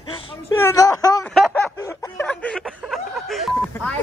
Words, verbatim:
I